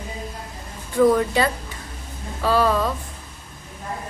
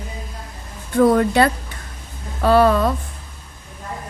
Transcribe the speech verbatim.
product of